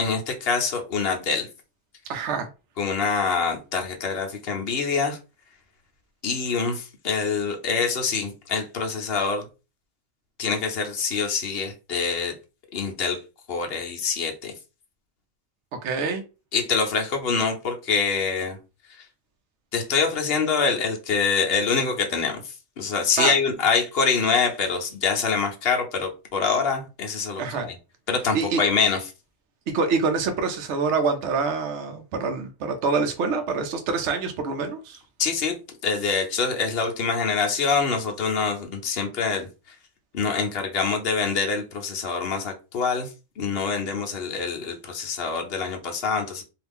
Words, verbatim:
En este caso, una Dell, Ajá. con una tarjeta gráfica Nvidia y un- el, eso sí, el procesador tiene que ser sí o sí este Intel Core i siete. Ok. Y te lo ofrezco pues no porque te estoy ofreciendo el, el que, el único que tenemos. O sea, sí hay, Ah, un- hay Core i nueve, pero ya sale más caro, pero por ahora ese es lo que ajá. hay. Pero Y, tampoco hay y, menos. y con, y con ese procesador aguantará para, el- para toda la escuela, para estos tres años por lo menos. Sí, sí, eh, de hecho es la última generación. Nosotros nos, siempre nos encargamos de vender el procesador más actual. No vendemos el, el el procesador del año pasado, entonces